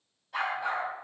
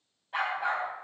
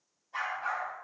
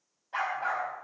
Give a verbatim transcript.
(no speech)